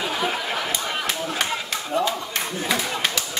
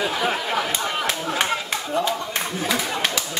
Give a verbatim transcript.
Đó.